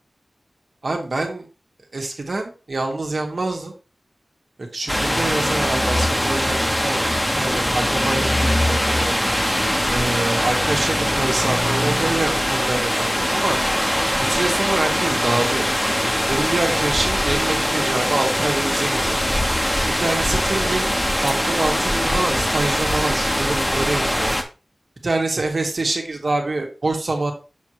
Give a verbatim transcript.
Abi ben eskiden yalnız yanmazdım. Ve küçüklüğümde mesela ben basketbol oynarken hani antrenman yaptığımda eee arkadaşlarla tanışsam onları yaptığımda yapardım. Ama bir süre sonra herkes dağılıyor. Benim bir arkadaşım benim bekliyor abi altı ay denize gidiyor. Bir tanesi tüm gün haftanın altı gün falan stajda falan şunları bunları yapıyor. Bir tanesi Efes'te işe girdi abi. Boş zaman